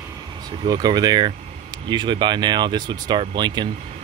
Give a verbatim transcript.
So if you look over there, usually by now this would start blinking